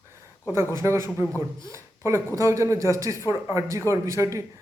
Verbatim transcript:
কথা ঘোষণা করে সুপ্রিম কোর্ট। ফলে কোথাও যেন জাস্টিস ফর আরজি কর বিষয়টি